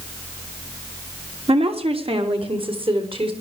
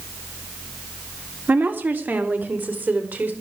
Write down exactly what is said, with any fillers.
My master's family consisted of two